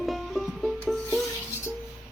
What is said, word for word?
(no speech)